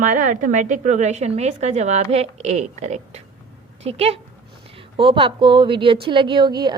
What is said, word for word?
हमारा arithmetic progression में इसका जवाब है ए करेक्ट। ठीक है, होप आपको वीडियो अच्छी लगी होगी।